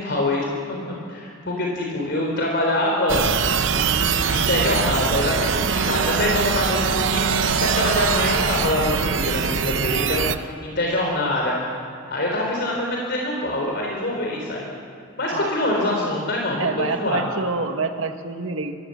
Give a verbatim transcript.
Hobby. Porque, tipo, eu trabalhava integrado, era interjornada. Aí eu tava pensando em meter no pau, vai desenvolver isso aí. Mas continuando os assuntos, né, mano? É, Vamos vai atrás continuar. do seu, vai atrás do seu direito.